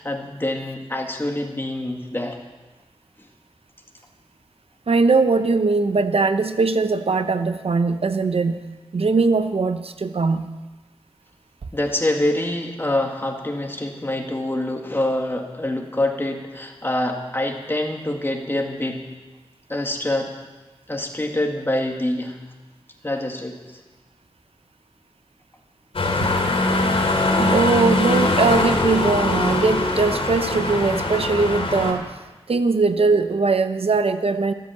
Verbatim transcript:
uh, than actually being there. I know what you mean, but the anticipation is a part of the fun, isn't it? Dreaming of what's to come. That's a very uh, optimistic way to look, uh, look at it. Uh, I tend to get a bit uh, stra- uh, treated by the logistics. Oh, don't uh, get me wrong. I get uh, stressed too, especially with the things little visa requirement